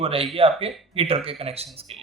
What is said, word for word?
रहेगी आपके हीटर के कनेक्शंस के लिए।